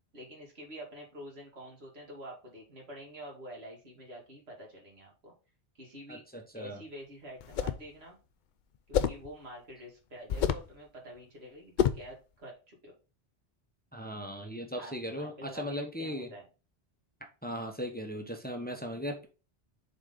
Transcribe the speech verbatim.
लेकिन इसके भी अपने प्रोज एंड कॉन्स होते हैं, तो वो आपको देखने पड़ेंगे, और वो एल आई सी में जाके ही पता चलेंगे आपको। किसी भी अच्छा अच्छा ऐसी वैसी साइट से मत देखना, क्योंकि वो मार्केट रिस्क पे आ जाएगा और तुम्हें पता भी चलेगा कि तुम क्या कर चुके हो। हाँ ये तो आप सही कह रहे हो। अच्छा मतलब कि हाँ हाँ सही कह रहे हो, जैसे अब मैं समझ गया